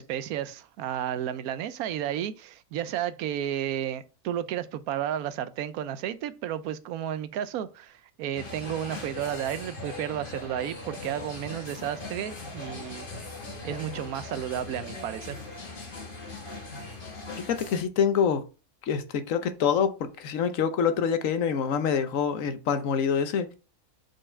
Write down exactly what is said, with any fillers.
especias a la milanesa y de ahí ya sea que tú lo quieras preparar a la sartén con aceite, pero pues como en mi caso eh, tengo una freidora de aire, prefiero hacerlo ahí porque hago menos desastre y es mucho más saludable a mi parecer. Fíjate que sí tengo, este, creo que todo, porque si no me equivoco, el otro día que vino mi mamá me dejó el pan molido ese.